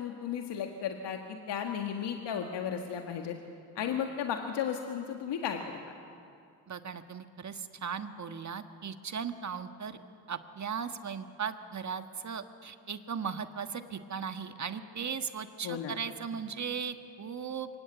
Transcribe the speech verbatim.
तुम्ही सिलेक्ट करता, की त्या नेहमी त्या ओट्यावर असल्या पाहिजेत आणि मग त्या बाकीच्या वस्तूंचं तुम्ही काय करता? बघा ना, तुम्ही खरंच छान बोललात. किचन काउंटर आपल्या स्वयंपाकघराचं एक महत्त्वाचं ठिकाण आहे आणि ते स्वच्छ हो ना. करायचं म्हणजे खूप